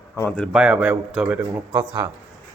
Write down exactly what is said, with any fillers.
আমাদের বায়া বায়া উঠতে হবে, এটা কোনো কথা?